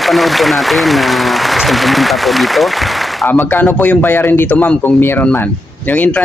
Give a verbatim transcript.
panood po natin na uh, gusto pumunta po dito. Uh, magkano po yung bayarin dito, ma'am, kung meron man? Yung entrance